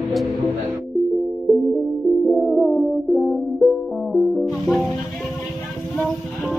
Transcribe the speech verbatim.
(no speech)